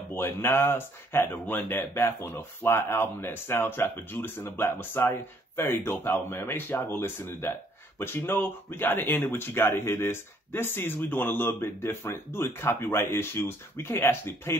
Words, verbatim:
boy Nas had to run that back on the Fly album, that soundtrack for Judas and the Black Messiah. Very dope album, man. Make sure y'all go listen to that. But you know, we got to end it with You Gotta Hear This. This season, we doing a little bit different due to copyright issues. We can't actually play